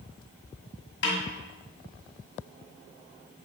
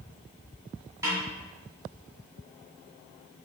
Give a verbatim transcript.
(no speech)